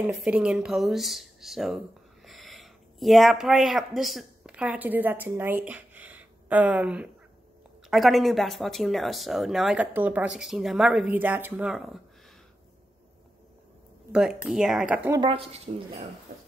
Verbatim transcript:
in a fitting in pose. So yeah, I probably have this. Probably have to do that tonight. Um, I got a new basketball team now, so now I got the LeBron sixteens. I might review that tomorrow. But yeah, I got the LeBron sixteens now.